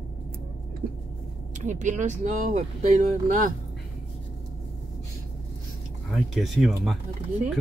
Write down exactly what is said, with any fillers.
Pilos no, güey, puta, y no es nada. Ay, que sí, mamá. ¿Sí?